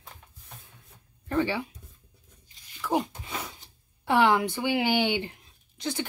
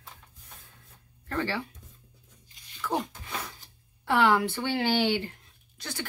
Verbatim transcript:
There we go. Cool. Um, so we made just a